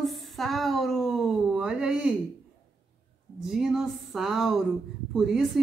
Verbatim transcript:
Dinossauro, olha aí, dinossauro, por isso